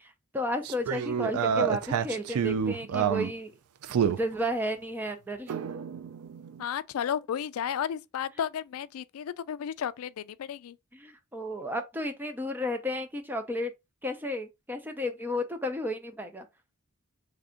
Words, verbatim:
तो आज सोचा कि Spring कॉल करके uh, वापस खेल attached के देखते हैं to कि um, वही flu. जज्बा है नहीं है अंदर। हाँ चलो हो ही जाए, और इस बार तो अगर मैं जीत गई तो तुम्हें मुझे चॉकलेट देनी पड़ेगी। ओ अब तो इतनी दूर रहते हैं कि चॉकलेट कैसे कैसे देगी, वो तो कभी हो ही नहीं पाएगा।